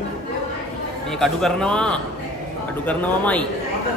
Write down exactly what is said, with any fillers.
මේක අඩු කරනවා අඩු කරනවාමයි